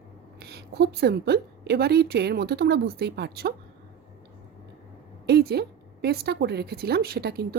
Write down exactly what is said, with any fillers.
খুব সিম্পল। এবার এই ট্রের মধ্যে তোমরা বুঝতেই পারছো এই যে পেস্টটা করে রেখেছিলাম সেটা কিন্তু